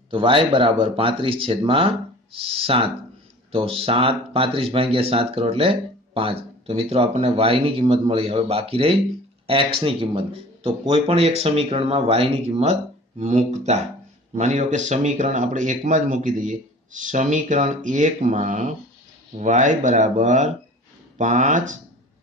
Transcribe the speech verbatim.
तो y बराबर पैंतीस छेद में सात। तो सात पैंतीस भाग्या सात करो એટલે पांच। तो मित्रों आपने y ની કિંમત મળી। હવે બાકી રહી x ની કિંમત। तो कोई पण एक समीकरण में y ની કિંમત મૂકતા मानी लो कि समीकरण આપણે एक में ज મૂકી દઈએ। समीकरण एक में y बराबर पांच